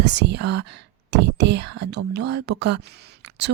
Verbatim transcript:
si a tih te an awm nual bawk a.